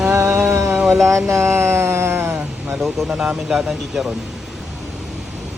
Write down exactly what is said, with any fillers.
Ah, wala na. Naluto na namin lahat ng chicharon.